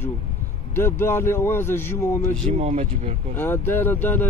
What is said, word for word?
ده بان اوان زجيمو مجبر جيمو مجبر دانا دانا